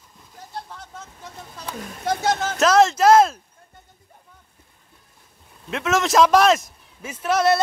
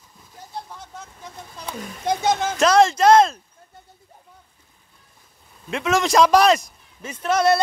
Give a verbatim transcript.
चल चल विप्लव शाबाश बिस्तरा ले ले।